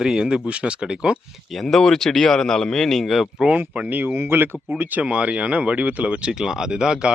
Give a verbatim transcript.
வந்து புஷ்னஸ் கிடைக்கும். எந்த ஒரு செடியாக இருந்தாலுமே நீங்கள் ப்ரோன் பண்ணி உங்களுக்கு பிடிச்ச மாதிரியான வடிவத்தில் வச்சுக்கலாம். அதுதான்